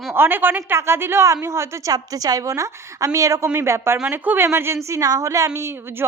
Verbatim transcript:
অনেক অনেক টাকা দিলেও আমি হয়তো চাপতে চাইবো না, আমি এরকমই ব্যাপার, মানে খুব এমার্জেন্সি না হলে আমি